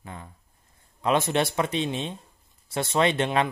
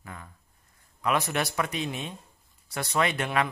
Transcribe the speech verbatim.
Nah, kalau sudah seperti ini, sesuai dengan